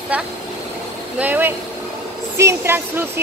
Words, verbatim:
nueve, sin translucidez.